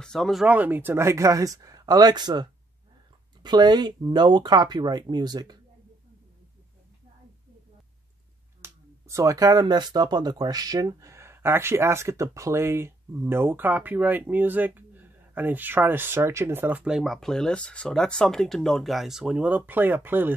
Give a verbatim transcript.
Something's wrong with me tonight, guys. Alexa, play no copyright music. So I kind of messed up on the question. I actually asked it to play no copyright music, and it's trying to search it instead of playing my playlist. So that's something to note, guys. When you want to play a playlist,